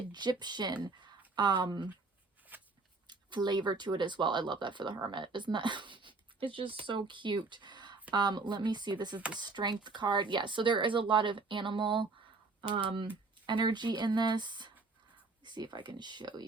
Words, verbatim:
Egyptian um, flavor to it as well. I love that for the Hermit. Isn't that? It's just so cute. Um, let me see. This is the Strength card. Yeah, so there is a lot of animal um, energy in this. Let's see if I can show you.